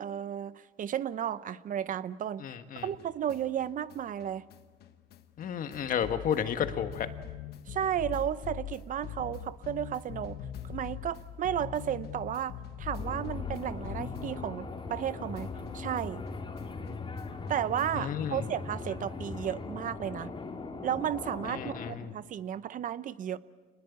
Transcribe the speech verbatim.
เอ่ออย่างเช่นเมืองนอกอะอเมริกาเป็นต้นอืมอืมก็มีคาสิโนเยอะแยะมากมายเลยอืมอืมเออพอพูดอย่างนี้ก็ถูกฮะใช่แล้วเศรษฐกิจบ้านเขาขับเคลื่อนด้วยคาสิโนไหมก็ไม่ร้อยเปอร์เซ็นต์แต่ว่าถามว่ามันเป็นแหล่งรายได้ที่ดีของประเทศเขาไหมใช่แต่ว่าอืเขาเสียมภาษีต่อปีเยอะมากเลยนะแล้วมันสามารถอืมนำเงินอืมภาษีเนี้ยพัฒนาได้อีกเยอะ